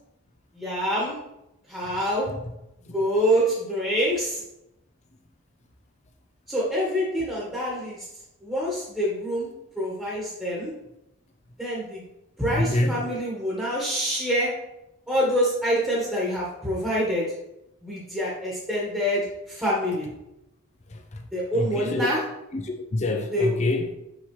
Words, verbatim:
yam, cow, goat, drinks. So everything on that list, once the groom provides them, then the bride's Okay. family will now share all those items that you have provided with their extended family. The Okay. So Omona, it itself. the Okay.